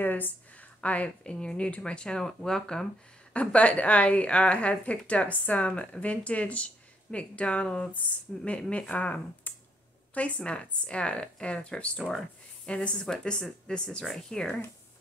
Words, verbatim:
I've, and you're new to my channel, welcome. But I uh, had picked up some vintage McDonald's um, placemats at, at a thrift store. And this is what this is, this is right here.